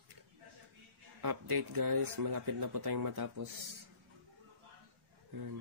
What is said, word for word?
Update guys, malapit na po tayong matapos. Ayan.